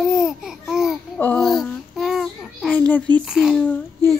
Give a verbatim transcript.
Oh, I love you too. You're